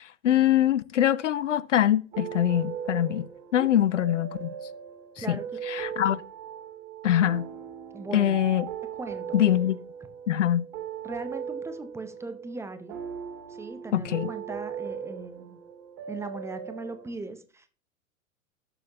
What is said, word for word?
Mm, creo que un hostal está bien para mí. No hay ningún problema con eso. Claro, Sí. y Ahora, ajá. bueno, eh, te cuento. Dime, dime. Ajá. Realmente un presupuesto diario, ¿sí? Teniendo en Ok. cuenta eh, eh, en la moneda que me lo pides,